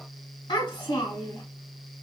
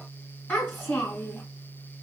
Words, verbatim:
Axel.